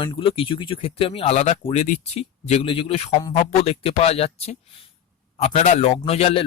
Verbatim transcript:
পয়েন্টগুলো কিছু কিছু ক্ষেত্রে আমি আলাদা করে দিচ্ছি, যেগুলো যেগুলো সম্ভাব্য দেখতে পাওয়া যাচ্ছে। আপনারা লগ্ন জানলে